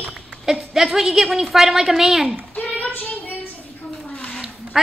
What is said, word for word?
That's, that's what you get when you fight him like a man. Dude, I got chain boots if you come to my house.